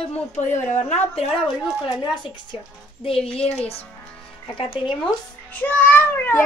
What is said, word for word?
No hemos podido grabar nada, pero ahora volvemos con la nueva sección de videos y eso. Acá tenemos... ¡Yo abro!